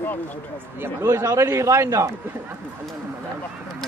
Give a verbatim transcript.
Luis, ahora eres reina.